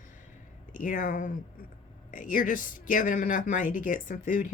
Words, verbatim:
you know, you're just giving them enough money to get some food